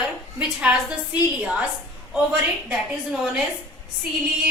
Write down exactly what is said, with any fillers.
which has the cilias over it, that is known as ciliate.